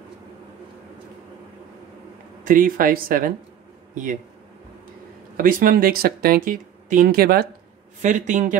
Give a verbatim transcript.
Three five seven ये। अब इसमें हम देख सकते हैं कि तीन के बाद फिर तीन के